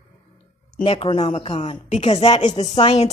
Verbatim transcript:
Necronomicon, because that is the scientific